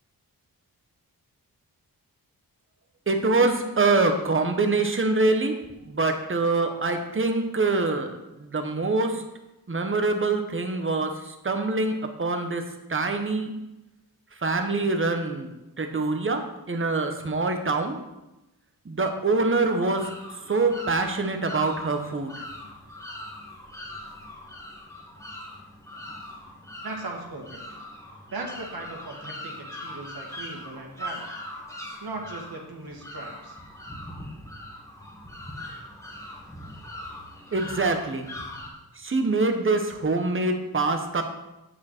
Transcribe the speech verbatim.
It was a combination, really, but uh, I think uh, the most memorable thing was stumbling upon this tiny family run trattoria in a small town. The owner was so passionate about her food. That sounds perfect. That's the kind of authentic experience I crave when I travel, not just the tourist traps. Exactly. She made this homemade pasta